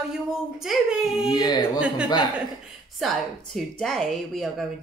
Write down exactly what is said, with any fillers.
How are you all doing? Yeah, welcome back. So today we are going